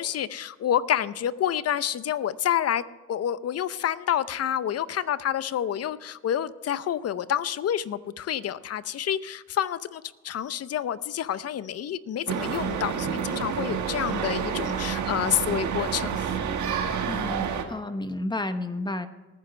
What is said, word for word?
西，我感觉过一段时间我再来，我我我又翻到它，我又看到它的时候，我又我又在后悔，我当时为什么不退掉它？其实放了这么长时间，我自己好像也没没怎么用到，所以经常会有这样的一种呃思维过程。哦，明白明白。